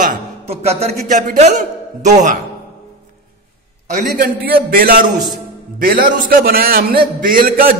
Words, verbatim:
तो कतर की कैपिटल दोहा। अगली कंट्री है बेलारूस। बेलारूस का बनाया हमने बेल का